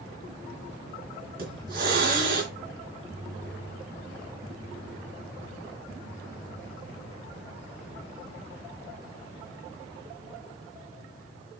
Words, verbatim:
(no speech)